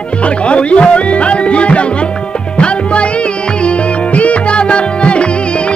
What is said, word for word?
हर कोई हर कोई